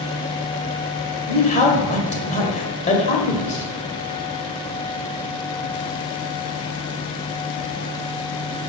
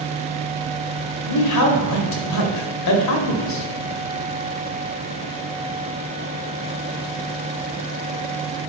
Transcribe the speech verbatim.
We have right to life and happiness.